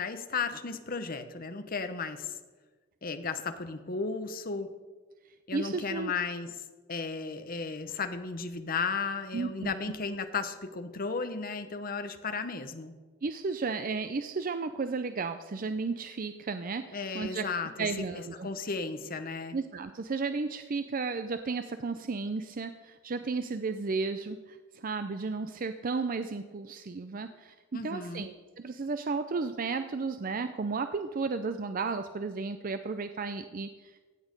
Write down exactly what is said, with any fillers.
dar start nesse projeto, né? Não quero mais é, gastar por impulso, eu Isso não quero já... mais, é, é, sabe, me endividar. Eu, ainda bem que ainda está sob controle, né? Então é hora de parar mesmo. Isso já é, isso já é uma coisa legal, você já identifica, né? É, onde exato, é esse, essa consciência, né? Exato, você já identifica, já tem essa consciência, já tem esse desejo, sabe, de não ser tão mais impulsiva. Então, uhum. assim, você precisa achar outros métodos, né? Como a pintura das mandalas, por exemplo, e aproveitar e, e